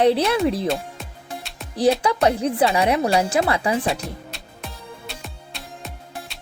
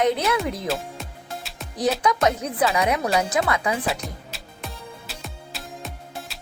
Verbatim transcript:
Idea video इयत्ता पहिलीत जाणाऱ्या मुलांच्या मातांसाठी.